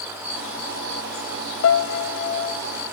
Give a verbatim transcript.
(no speech)